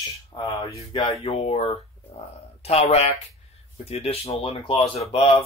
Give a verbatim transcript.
Uh, you've got your uh, towel rack with the additional linen closet above.